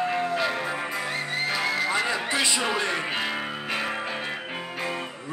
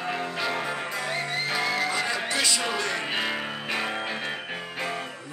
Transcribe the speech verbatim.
Unofficially